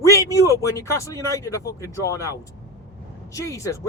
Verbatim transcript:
Wake me up when Newcastle United are fucking drawn out. Jesus.